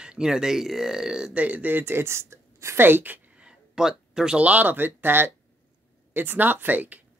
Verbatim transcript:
you know, they, uh, they, they it's, it's fake, but there's a lot of it that it's not fake.